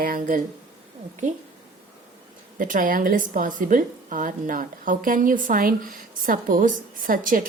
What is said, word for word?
triangle. Okay, the triangle is possible or not. How can you find? Suppose such a